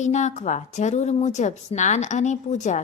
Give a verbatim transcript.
નાખવા. જરૂર મુજબ સ્નાન અને પૂજા